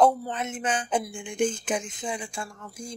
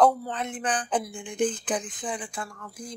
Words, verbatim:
أو معلمة أن لديك رسالة عظيمة